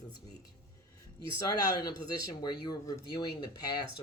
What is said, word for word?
this week. You start out in a position where you were reviewing the past